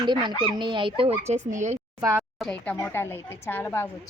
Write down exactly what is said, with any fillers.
మనకి ఎన్ని అయితే వచ్చేసినాయో బాగా టమోటాలు అయితే చాలా బాగా వచ్చాయి.